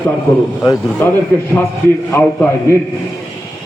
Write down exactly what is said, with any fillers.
তাদেরকে শাস্তির আওতায় নিন।